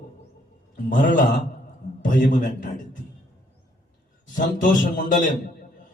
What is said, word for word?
మరలా భయము వెంటాడింది. సంతోషం ఉండలేము.